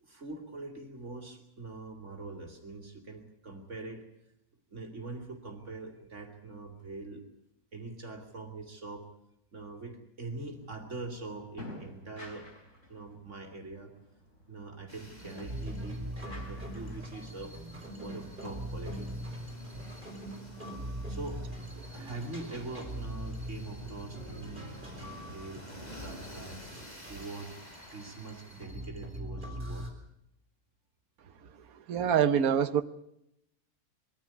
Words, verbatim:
food quality was uh, marvelous. Means you can compare it, uh, even if you compare that uh, bhel, any chart from his shop uh, with any other shop in entire uh, my area, uh, I can guarantee that the food which is served was of top quality. So, have you ever uh, came across any uh, bhel or rasta who was this much dedicated towards his work? Yeah, I mean, I was good.